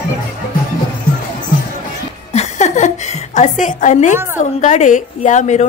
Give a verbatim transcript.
असे अनेक सोंगाडे या मिरवणुकीत